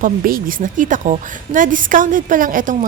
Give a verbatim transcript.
pang babies, nakita ko na discounted pa lang itong